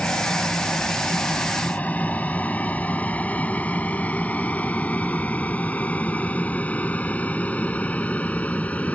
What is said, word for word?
(no speech)